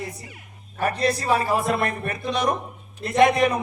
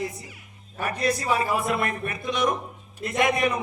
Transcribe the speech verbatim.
చేసి కట్ చేసి వారికి అవసరమైంది పెడుతున్నారు. నిజాయితీగా